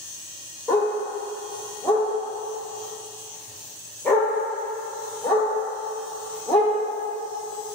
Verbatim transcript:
(no speech)